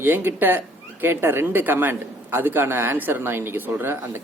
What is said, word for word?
என்கிட்ட கேட்ட ரெண்டு கமாண்ட் அதுக்கான ஆன்சர் நான் இன்னைக்கு சொல்றேன். அந்த